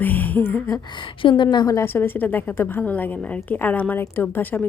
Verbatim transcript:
সুন্দর না হলে আসলে সেটা দেখাতে ভালো লাগে না আর কি। আর আমার একটা অভ্যাস, আমি